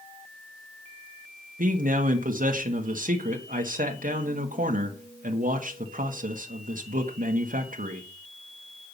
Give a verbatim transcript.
Being now in possession of the secret, I sat down in a corner and watched the process of this book manufactory.